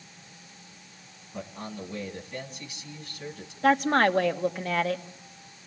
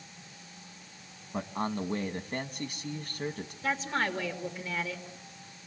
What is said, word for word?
But on the way, the fans see Steve Surtees. That's my way of looking at it.